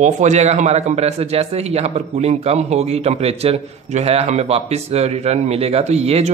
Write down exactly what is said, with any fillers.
Of हो जाएगा हमारा कंप्रेसर। जैसे ही यहाँ पर कूलिंग कम होगी, टेम्परेचर जो है हमें वापस रिटर्न मिलेगा। तो ये जो